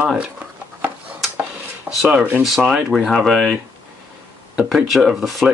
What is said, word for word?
inside. So inside we have a, a picture of the flip